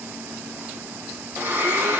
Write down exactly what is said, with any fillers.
(no speech)